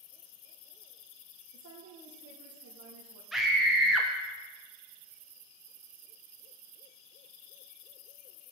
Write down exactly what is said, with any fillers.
The Sunday newspapers headliners were...